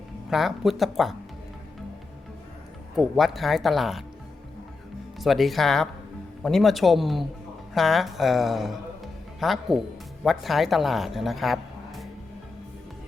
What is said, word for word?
พระพุทธกวักกุวัดท้ายตลาดสวัสดีครับวันนี้มาชมพระเอ่อพระกุวัดท้ายตลาดนะครับ